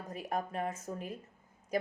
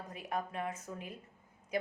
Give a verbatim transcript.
આભારી આપનાર સુનિલ